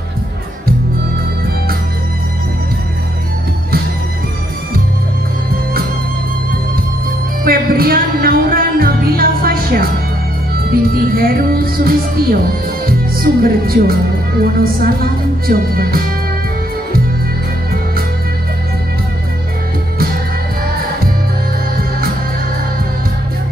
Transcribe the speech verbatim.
Febrian Naura Nabila Fasya binti Heru Sulistyo Sumberjo Wonosalam Jombang.